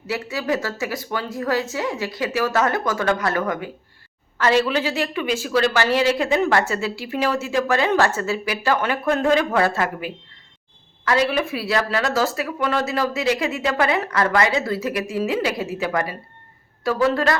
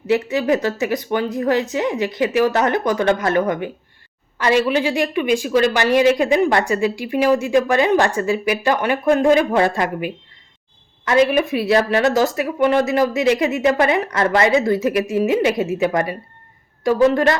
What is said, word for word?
দেখতে ভেতর থেকে স্পঞ্জি হয়েছে, যে খেতেও তাহলে কতটা ভালো হবে। আর এগুলো যদি একটু বেশি করে বানিয়ে রেখে দেন, বাচ্চাদের টিফিনেও দিতে পারেন, বাচ্চাদের পেটটা অনেকক্ষণ ধরে ভরা থাকবে। আর এগুলো ফ্রিজে আপনারা দশ থেকে পনেরো দিন অবধি রেখে দিতে পারেন, আর বাইরে দুই থেকে তিন দিন রেখে দিতে পারেন। তো বন্ধুরা,